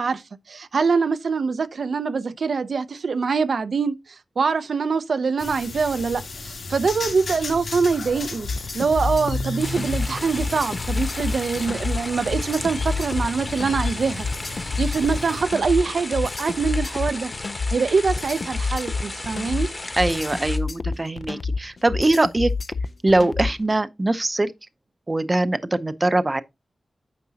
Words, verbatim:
عارفة، هل أنا مثلًا المذاكرة اللي أنا باذاكرها دي هتفرق معايا بعدين، وأعرف إن أنا أوصل للي أنا عايزاه والّا لأ؟ فده بقى بيبدأ إن هو فاهمة يضايقني، اللي هو آه، طب افرض الامتحان جه صعب، طب افرض م م ما بقيتش مثلًا فاكرة المعلومات اللي أنا عايزاها، افرض مثلًا حصل أي حاجة وقّعت مني الحوار ده، هيبقى إيه بقى ساعتها الحل، أنتِ فاهماني؟ أيوه، أيوه متفهماكِ. طب إيه رأيِك لو إحنا نفصل وده نقدر نتدرب عليه